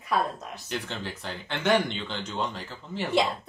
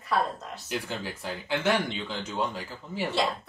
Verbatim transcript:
calendars. It's gonna be exciting. And then you're gonna do all makeup on me as yeah, well.